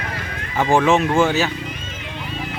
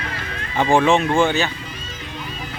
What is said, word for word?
Abo long dua dia.